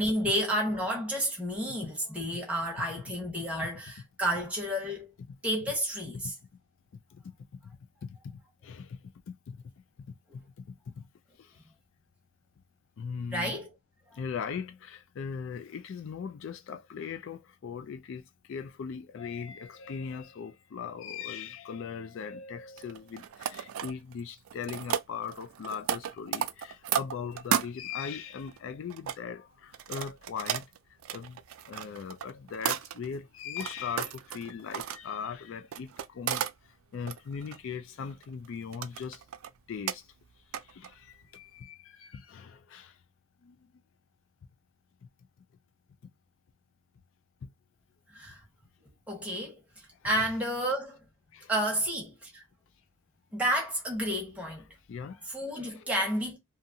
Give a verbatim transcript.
mean, they are not just meals, they are, I think, they are cultural tapestries. Mm, right? right. Uh, it is not just a plate of food, it is carefully arranged experience of flowers, colors, and textures with each dish telling a part of larger story about the region. I am agree with that uh, point. Uh, uh, but that's where food starts to feel like art when it com- uh, communicates something beyond just taste. Okay. And uh, uh, see, that's a great point. Yeah. Food can be